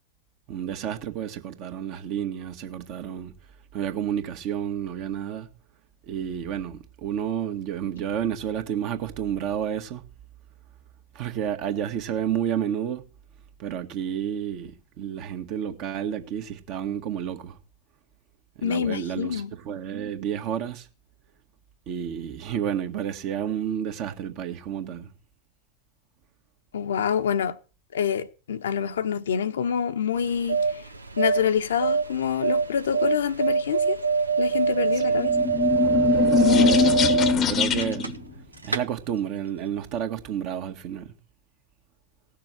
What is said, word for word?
Un desastre, pues se cortaron las líneas, se cortaron, no había comunicación, no había nada. Y bueno, uno, yo, yo de Venezuela estoy más acostumbrado a eso, porque a- allá sí se ve muy a menudo, pero aquí la gente local de aquí sí estaban como locos. Me La, la luz imagino. se fue diez horas y, y bueno, y parecía un desastre el país como tal. Wow, bueno, eh, a lo mejor no tienen como muy naturalizados como los protocolos ante emergencias. La gente perdió la cabeza. Sí, yo creo que es la costumbre, el, el no estar acostumbrados al final.